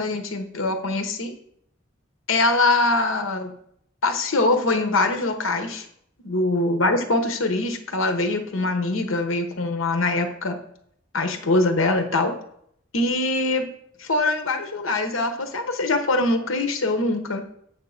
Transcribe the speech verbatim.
a gente, eu a conheci, ela passeou, foi em vários locais, do, vários pontos turísticos. Ela veio com uma amiga, veio com, a, na época, a esposa dela e tal. E foram em vários lugares. Ela falou assim, ah, vocês já foram no Cristo? Eu nunca.